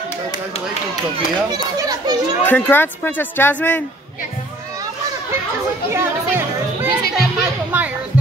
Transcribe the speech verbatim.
Congratulations, Sophia. Congrats, Princess Jasmine. Yes. I want a picture with you. Michael Myers.